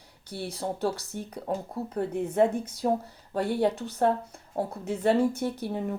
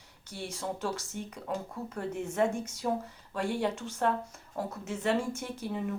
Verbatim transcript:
qui sont toxiques, on coupe des addictions. Vous voyez, il y a tout ça. On coupe des amitiés qui ne nous